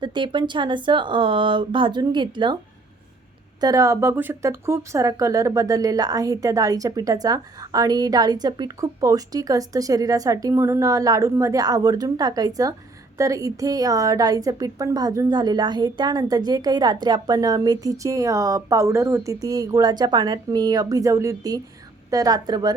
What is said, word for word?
तर ते पण छान असं भाजून घेतलं. तर बघू शकतात खूप सारा कलर बदललेला आहे त्या डाळीच्या पिठाचा. आणि डाळीचं पीठ खूप पौष्टिक असतं शरीरासाठी, म्हणून लाडूंमध्ये आवर्जून टाकायचं. तर इथे डाळीचं पीठ पण भाजून झालेलं आहे. त्यानंतर जे काही रात्री आपण मेथीची पावडर होती ती गुळाच्या पाण्यात मी भिजवली होती तर रात्रभर,